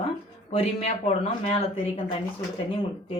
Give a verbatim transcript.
பொறுமையாக போடணும். மேலே தெரிக்கும் தண்ணி, சுடு தண்ணி உங்களுக்கு தெரியும்.